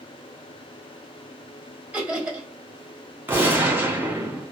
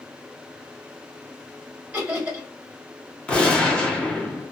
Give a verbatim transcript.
(no speech)